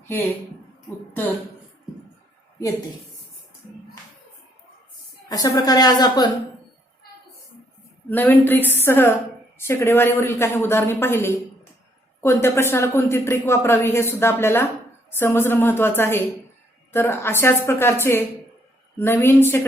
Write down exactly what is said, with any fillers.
हे उत्तर येते. अशा प्रकारे आज आपण नवीन ट्रिक्ससह शेकडेवारीवरील काही उदाहरणे पाहिली. कोणत्या प्रश्नाला कोणती ट्रिक वापरावी हे सुद्धा आपल्याला समजणं महत्त्वाचं आहे. तर अशाच प्रकारचे नवीन शेकडे